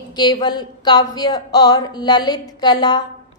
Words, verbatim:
केवल काव्य और ललित कला